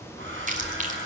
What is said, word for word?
(no speech)